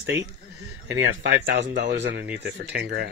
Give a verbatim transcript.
State, and he had five thousand dollars underneath it for ten grand.